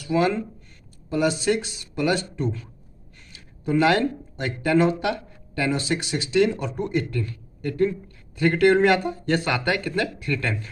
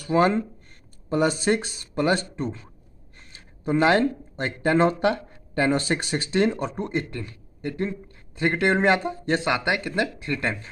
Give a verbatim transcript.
One plus six plus two, तो nine और एक टेन होता है, टेन और सिक्स सिक्सटीन और टू एटीन, एटीन थ्री के टेबल में आता है, यस आता है कितने थ्री टाइम।